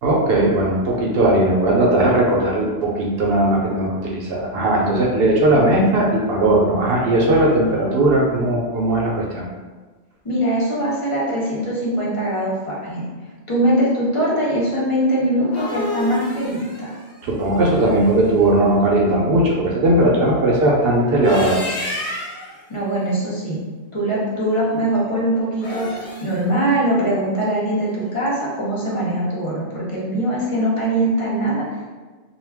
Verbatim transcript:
Okey, bueno, un poquito de harina. Voy a tratar de recordar el poquito nada más que tengo que utilizar. Ajá, entonces le echo la mezcla y para el horno. Ajá, y eso de la temperatura, ¿cómo cómo es la cuestión? Supongo que eso también porque tu horno no calienta mucho, porque esa temperatura me parece bastante elevada.